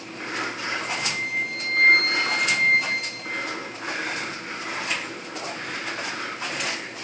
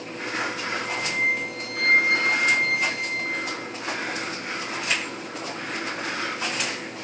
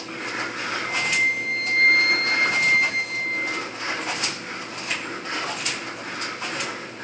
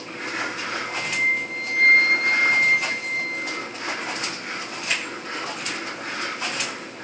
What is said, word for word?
(no speech)